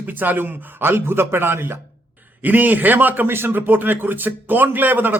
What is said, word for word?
ിച്ചാലും അത്ഭുതപ്പെടാനില്ല. ഇനി ഹേമ കമ്മീഷൻ റിപ്പോർട്ടിനെ കുറിച്ച് കോൺക്ലേവ് നടത്തി